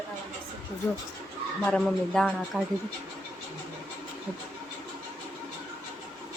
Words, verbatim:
જો મારા મમ્મી દાણા કાઢી દે